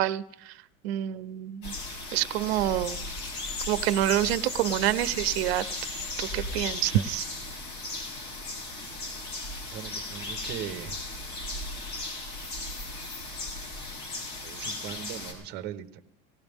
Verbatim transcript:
mm, es como, como que no lo siento como una necesidad. ¿Tú qué piensas? Bueno, yo pienso que de vez en cuando no usar el internet.